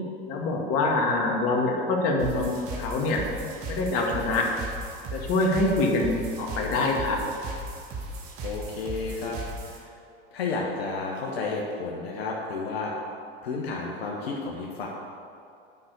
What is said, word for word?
แล้วบอกว่าเราเนี่ยเข้าใจมุมมองของเขาเนี่ยไม่ได้จะเอาชนะจะช่วยให้คุยกันออกไปได้ครับโอเคครับถ้าอยากจะเข้าใจเหตุผลนะครับหรือว่าพื้นฐานความคิดของอีกฝั่ง